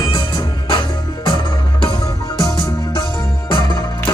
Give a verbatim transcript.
(no speech)